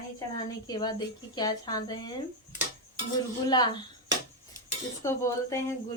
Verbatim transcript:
चढ़ाने के बाद देखिए क्या छान रहे हैं, गुलगुला, इसको बोलते हैं गुल